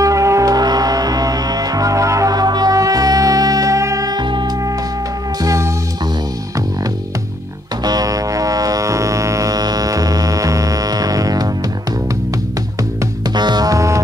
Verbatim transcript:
(no speech)